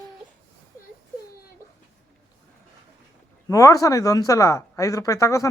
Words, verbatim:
ನೋಡ್ಸಣ ಇದೊಂದ್ಸಲ ಐದು ರೂಪಾಯಿ ತಗೋಸಣ.